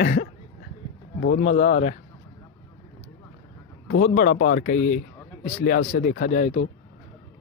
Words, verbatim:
बहुत मज़ा आ रहा है। बहुत बड़ा पार्क है ये, इस लिहाज से देखा जाए तो